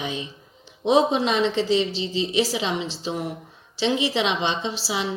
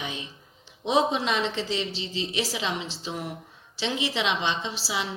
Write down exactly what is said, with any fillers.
ਆਏ। ਉਹ ਗੁਰੂ ਨਾਨਕ ਦੇਵ ਜੀ ਦੀ ਇਸ ਰਮਜ ਤੋਂ ਚੰਗੀ ਤਰ੍ਹਾਂ ਵਾਕਫ ਸਨ।